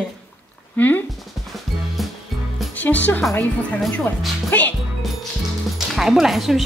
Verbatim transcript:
嗯，先试好了衣服才能去闻，快点，还不来是不是？